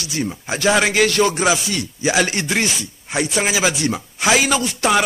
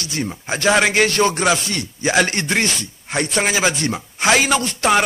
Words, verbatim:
jima hajarange geography ya al-Idrisi haitsanganya bajima haina gustara